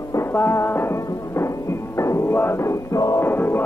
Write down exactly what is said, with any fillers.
Tua do sol.